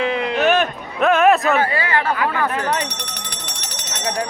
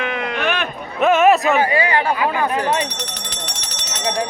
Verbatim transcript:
এ এ সর এ এটা ফোন আছে